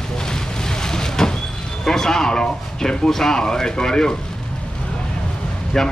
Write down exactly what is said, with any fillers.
都杀好了，全部杀好了，哎，多六。